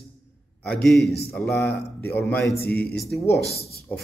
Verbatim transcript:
against Allah the Almighty is the worst of